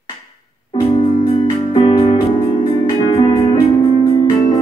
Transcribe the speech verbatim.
(no speech)